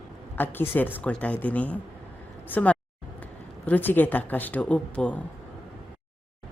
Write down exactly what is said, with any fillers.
ಅಕ್ಕಿ ಸೇರಿಸ್ಕೊಳ್ತಾ ಇದ್ದೀನಿ. ಸುಮಾರು ರುಚಿಗೆ ತಕ್ಕಷ್ಟು ಉಪ್ಪು,